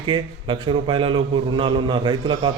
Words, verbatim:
లక్ష రూపాయల లోపు రుణాలున్న రైతుల ఖాతా